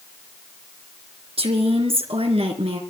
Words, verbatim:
Dreams or nightmares.